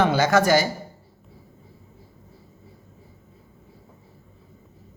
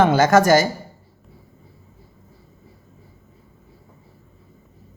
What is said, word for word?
লেখা যায়